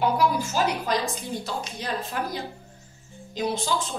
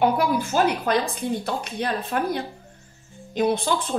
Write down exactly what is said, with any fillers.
encore une fois, les croyances limitantes liées à la famille. Hein. Et on sent que sur